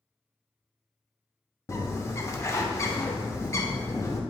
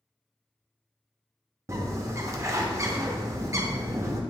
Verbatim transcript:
(no speech)